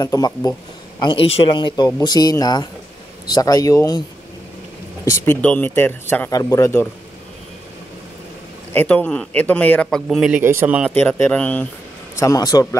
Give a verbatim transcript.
tumakbo. Ang issue lang nito, busina, saka yung speedometer, saka karburador. Ito, ito mahirap pag bumili kayo sa mga tira-tirang, sa mga surplus.